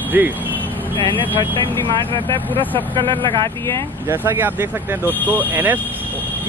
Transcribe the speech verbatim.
जी। N S हर time demand रहता है, पूरा सब कलर लगा दिए हैं। जैसा कि आप देख सकते हैं दोस्तों, एन एस